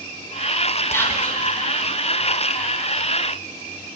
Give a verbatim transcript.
Dummy.